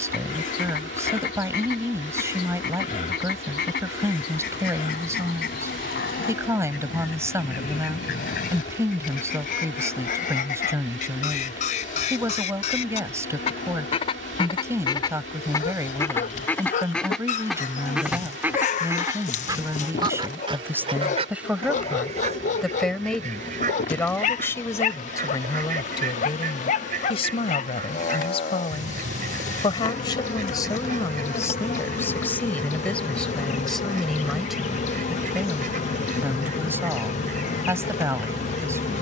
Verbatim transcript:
stay with her, so that by any means she might lightly burthen with her friends and carry in his arms. He climbed upon the summit of the mountain, and pinned himself grievously to bring his journey to an end. He was a welcome guest at the court, and the king talked with him very willingly, and from every region round about men came to learn the issue of this thing. But for her part, the fair maiden did all that she was able to bring her life to a good end. He smiled rather at his folly, for how should one so young and slender succeed in a business wherein so many mighty but fail, known to us all as the Valley of the Wizard?